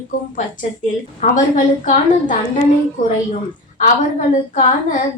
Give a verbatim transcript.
இருக்கும் பட்சத்தில் அவர்களுக்கான தண்டனை குறையும். அவர்களுக்கான